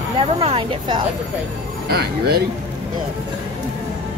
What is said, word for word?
Never mind, it fell. That's okay. All right, you ready? Yeah.